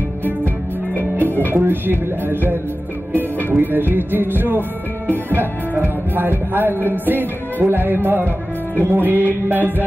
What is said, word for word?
وكل شي بالاجل، وإلا جيتي تشوف بحال بحال المسيد والعماره. المهم